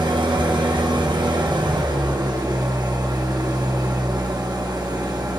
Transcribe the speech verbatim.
(no speech)